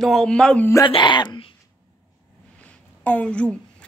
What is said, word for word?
No more of them on you.